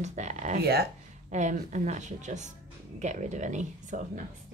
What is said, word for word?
there. Yeah. Um, and that should just get rid of any sort of nasty